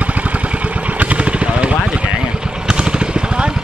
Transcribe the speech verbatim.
Trời ơi, quá trời cạn.